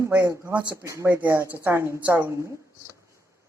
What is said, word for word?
मै गव्हाचं पीठ मैद्याच्या चाळणीने चाळून मी